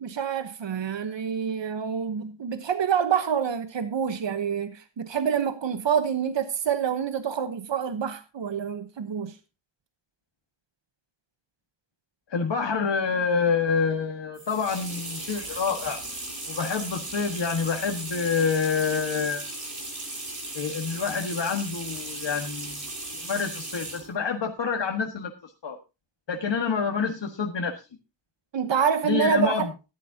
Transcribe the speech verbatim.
مش عارفة يعني هو بتحبي بقى البحر ولا ما بتحبوش؟ يعني بتحبي لما تكون فاضي ان انت تتسلى وان انت تخرج الف- البحر ولا ما بتحبوش؟ البحر آه، طبعا شيء رائع. وبحب الصيد، يعني بحب آه، آه، ان الواحد يبقى عنده، يعني يمارس الصيد. بس بحب اتفرج على الناس اللي بتصطاد، لكن انا ما بمارسش الصيد بنفسي. انت عارف ان ليه؟ انا انا بحب. ما